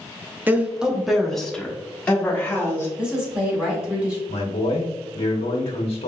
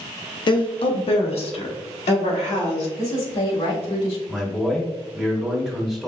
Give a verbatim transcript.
If a barrister ever has... This is played right through the... My boy, we are going to install...